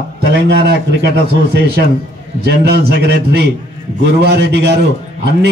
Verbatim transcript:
Telangana cricket association general secretary Guruva Reddy గారు అన్ని